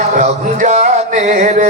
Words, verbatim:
রমজানের